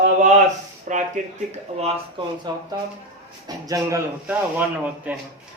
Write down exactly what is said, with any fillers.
आवास, प्राकृतिक आवास कौन सा होता है? जंगल होता है, वन होते हैं।